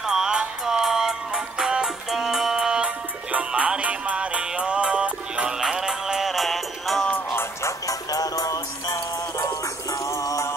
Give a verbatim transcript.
Angkot mukedeng, yo mari mari yo, yo leren leren no, ojo terus terus no.